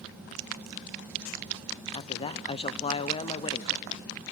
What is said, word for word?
After that, I shall fly away on my wedding trip.